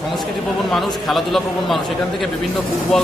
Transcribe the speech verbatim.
সংস্কৃতি প্রবণ মানুষ, খেলাধুলা প্রবণ মানুষ, এখান থেকে বিভিন্ন ফুটবল